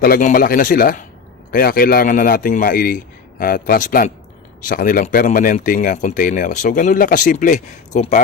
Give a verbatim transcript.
talagang malaki na sila, kaya kailangan na nating mai-transplant uh, sa kanilang permanenteng uh, container. So ganun lang kasimple kung paano